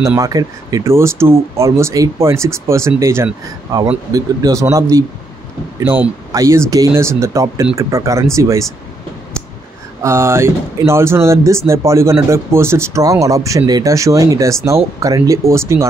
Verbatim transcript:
in the market. It rose to almost eight point six percentage, and uh, one, it was one of the you know highest gainers in the top ten cryptocurrency wise. Uh, and also know that this Polygon network posted strong adoption data, showing it is now currently hosting